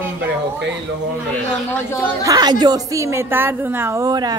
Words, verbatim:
Hombres, ok, los hombres. Ah, yo sí me tardo una hora.